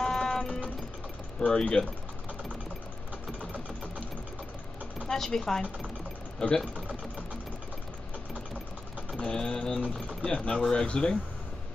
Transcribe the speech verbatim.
Um... Or are you good? That should be fine. Okay. And yeah, now we're exiting.